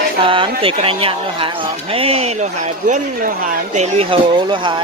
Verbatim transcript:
à nó tệ cái này nhang lo hại ở hey lo hại vươn lo hại tệ lui hậu lo hại